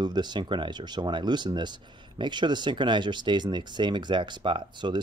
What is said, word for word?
move the synchronizer. So when I loosen this, make sure the synchronizer stays in the same exact spot. So this